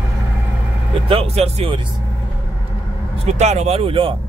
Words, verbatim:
Então, senhoras e senhores, escutaram o barulho, ó?